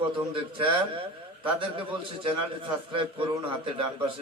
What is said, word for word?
প্রথম দেখছেন তাদেরকে বলছি চ্যানেলটি সাবস্ক্রাইব করুন, হাতে ডান পাশে